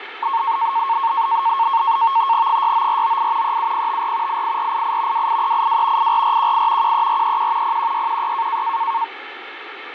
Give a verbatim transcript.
(no speech)